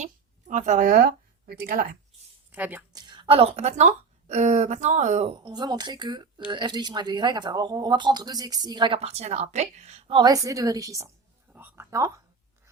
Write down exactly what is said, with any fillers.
inférieur est égal à M. Très bien. Alors, maintenant, euh, maintenant euh, on veut montrer que euh, f de x moins f de y inférieur. Alors, on va prendre deux x, y appartiennent à P. On va essayer de vérifier ça. Alors, maintenant,